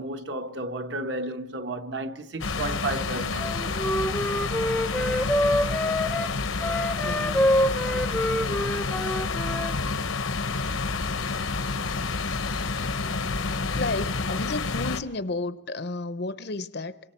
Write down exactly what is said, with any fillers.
most of the water volumes, about ninety-six point five percent. Like another cool thing about uh, water is that